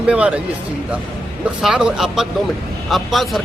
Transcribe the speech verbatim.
ਜ਼ਿੰਮੇਵਾਰ ਹੈ ਜੀ ਇਸ ਚੀਜ਼ ਦਾ ਨੁਕਸਾਨ ਹੋ ਆਪਾਂ ਦੋ ਮਿੰਟ ਆਪਾਂ